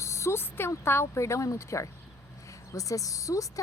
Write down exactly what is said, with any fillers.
Sustentar o perdão é muito pior. Você sustentar